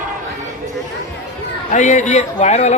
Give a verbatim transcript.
ये ये वायर वाला